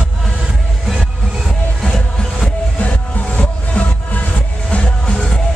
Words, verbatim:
(no speech)